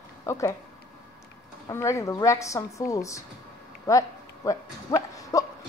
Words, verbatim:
Okay. I'm ready to wreck some fools. What? What? What? Oh,